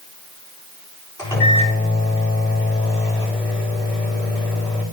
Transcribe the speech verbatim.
(no speech)